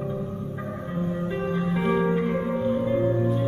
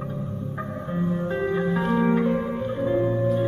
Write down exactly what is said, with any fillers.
(no speech)